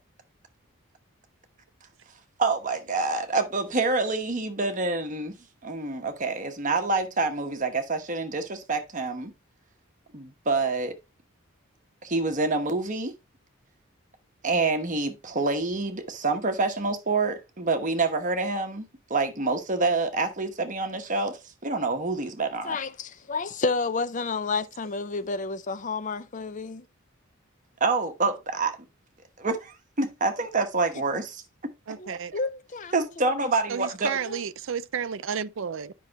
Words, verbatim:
Oh my God. Uh, Apparently he been in mm, okay, it's not Lifetime movies. I guess I shouldn't disrespect him, but he was in a movie and he played some professional sport, but we never heard of him. Like most of the athletes that be on the show, we don't know who these men are. Right. What? So it wasn't a Lifetime movie, but it was a Hallmark movie. Oh, well, I, I think that's like worse. Okay. Because don't nobody So want he's to. currently so he's currently unemployed.